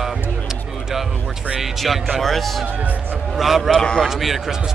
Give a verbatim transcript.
um, who, uh, who works for A E G. Chuck Norris. Uh, Rob, Robert approached me at a Christmas